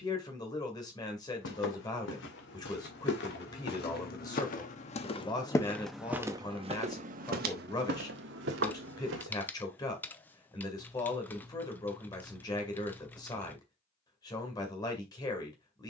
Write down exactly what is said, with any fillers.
appeared from the little this man said to those about him, which was quickly repeated all over the circle. The lost man had fallen upon a mass of crumpled rubbish, with which the pit was half choked up, and that his fall had been further broken by some jagged earth at the side. Shown by the light he carried,